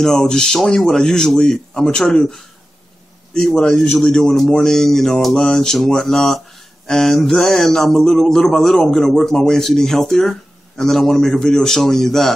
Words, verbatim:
you know, just showing you what I usually eat. I'm going to try to eat what I usually do in the morning, you know, lunch and whatnot. And then I'm a little, little by little, I'm going to work my way into eating healthier. And then I want to make a video showing you that.